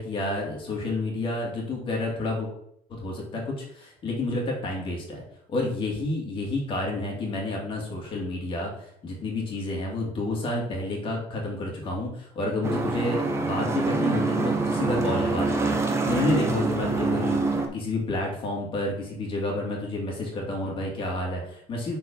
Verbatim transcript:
यार social media जो तू कह रहा है थोड़ा बहुत हो सकता है कुछ, लेकिन मुझे लगता है टाइम वेस्ट है। और यही यही कारण है कि मैंने अपना सोशल मीडिया जितनी भी चीज़ें हैं वो दो साल पहले का ख़त्म कर चुका हूँ। और अगर मुझे तुझे बात से करनी होती तो मुझे सीधा कॉल लगा सकता, मैंने देखा कि मैं तो कहीं किसी भी प्लेटफॉर्म पर किसी भी जगह पर मैं तुझे मैसेज करता हूँ और भाई क्या हाल है, मैं सीधा